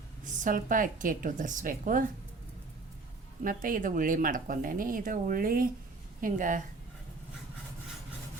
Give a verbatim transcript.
ಸ್ವಲ್ಪ ಅಕ್ಕಿ ಹಿಟ್ಟು ಉದುರಿಸ್ಬೇಕು. ಮತ್ತು ಇದು ಉಳ್ಳಿ ಮಾಡ್ಕೊಂಡೇನಿ. ಇದು ಉಳ್ಳಿ ಹಿಂಗೆ